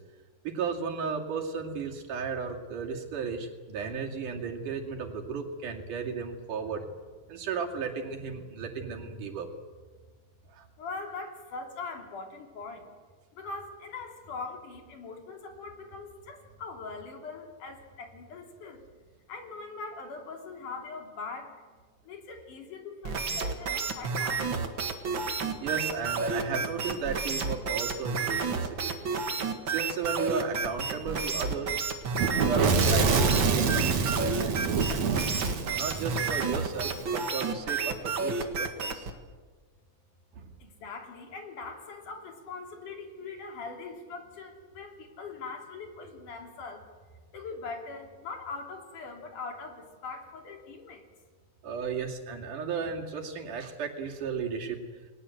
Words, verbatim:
Because when a person feels tired or uh, discouraged, the energy and the encouragement of the group can carry them forward instead of letting him letting them give up. Well, that's such an important point because in a strong team, emotional support becomes just as valuable as technical skill. And knowing that other person have your back makes it easier to face pressure and fight back. Yes, and I have noticed that teamwork also improves discipline. Since when you are accountable to others, you are more likely to take responsibility, not just for yourself, but for the sake of the group's progress. Exactly, and that sense of responsibility create a healthy structure where people naturally push themselves to be better, not out of fear but out of respect for their teammates. Uh, yes, and another interesting aspect is the leadership.